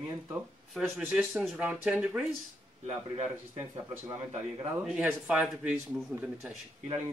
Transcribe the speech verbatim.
First resistance around ten degrees. La primera resistencia aproximadamente a diez grados. And he has a five degrees movement limitation. Y la